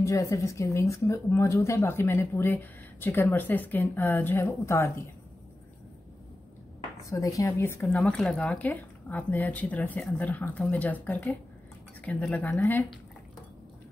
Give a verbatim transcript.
जो है सिर्फ इसके विंग्स में मौजूद है, बाकी मैंने पूरे चिकन बर्ड से स्किन जो है वो उतार दिए। सो देखिए अब ये इसको नमक लगा के आपने अच्छी तरह से अंदर हाथों में जज़्ब करके इसके अंदर लगाना है।